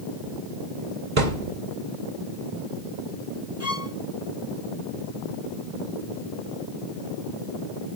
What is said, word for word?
(no speech)